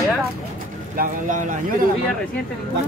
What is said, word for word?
¿La, la, la, la señora? ¿Tu vida reciente ninguna?